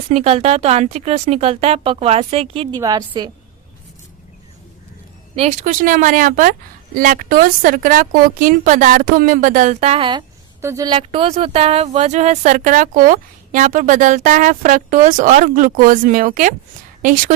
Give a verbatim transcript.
निकलता है तो आंतरिक रस निकलता है पक्वाशय की दीवार से। नेक्स्ट क्वेश्चन है हमारे यहाँ पर, लैक्टोज शर्करा को किन पदार्थों में बदलता है? तो जो लैक्टोज होता है वह जो है शर्करा को यहाँ पर बदलता है फ्रक्टोज और ग्लूकोज में। Okay, next